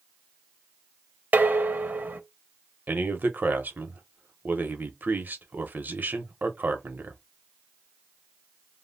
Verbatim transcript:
Any of the craftsmen, whether he be priest or physician or carpenter.